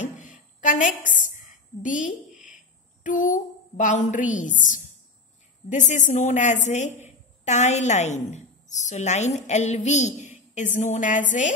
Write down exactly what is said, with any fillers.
connects the two boundaries. This is known as a tie line. So line L V is known as a